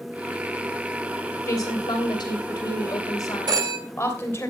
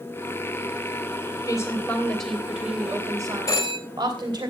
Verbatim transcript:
is informative between the open sides, often turning